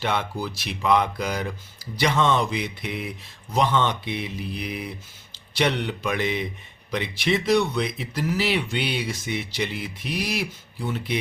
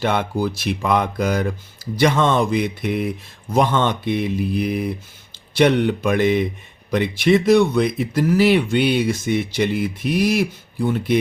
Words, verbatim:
को छिपाकर जहाँ वे थे वहाँ के लिए चल पड़े। परीक्षित वे इतने वेग से चली थी कि उनके